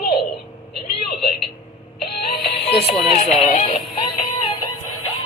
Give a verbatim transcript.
Whoa, music! This one is though, I think.